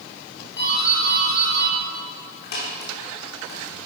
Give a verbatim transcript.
(no speech)